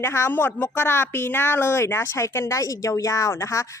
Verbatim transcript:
นะคะหมดมกราปีหน้าเลยนะใช้กันได้อีกยาวๆนะคะ